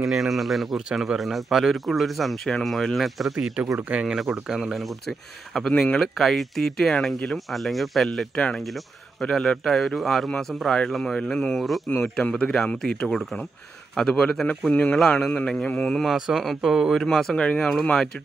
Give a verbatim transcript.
എങ്ങനെയാണെന്നുള്ളതിനെ കുറിച്ചാണ് പറയുന്നത്. പലർക്കുള്ളൊരു സംശയമാണ് മുയലിന് എത്ര തീറ്റ കൊടുക്കുക, എങ്ങനെ കൊടുക്കുക എന്നുള്ളതിനെ കുറിച്ച്. അപ്പം നിങ്ങൾ കൈത്തീറ്റയാണെങ്കിലും അല്ലെങ്കിൽ പെല്ലറ്റ് ആണെങ്കിലും ഒരു അലർട്ടായ ഒരു ആറുമാസം പ്രായമുള്ള മുയലിന് നൂറ് നൂറ്റമ്പത് ഗ്രാം തീറ്റ കൊടുക്കണം. അതുപോലെ തന്നെ കുഞ്ഞുങ്ങളാണെന്നുണ്ടെങ്കിൽ മൂന്ന് മാസം ഇപ്പോൾ ഒരു മാസം കഴിഞ്ഞ് നമ്മൾ മാറ്റി